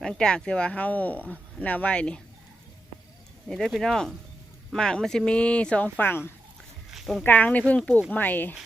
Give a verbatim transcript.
หลังจากที่ว่าเฮาหน้าไว้นี่นี่เด้อพี่น้องหมากมันจะมีสองฝั่งตรงกลางนี่เพิ่งปลูกใหม่